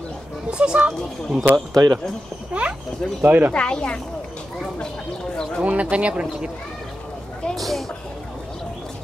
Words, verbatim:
¿Es eso? Taira. ¿Eh? Taira. Taira. Como una Tania pero chiquita. ¿Qué es?